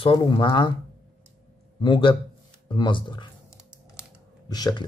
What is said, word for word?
يوصلوا مع موجب المصدر بالشكل